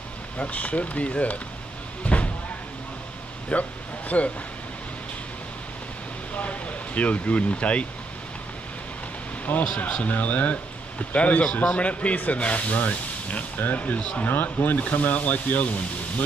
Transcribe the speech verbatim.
that should be it. Yep, that's it. Feels good and tight. Awesome. So now that that is a permanent piece in there. Right. Yeah. That is not going to come out like the other one did.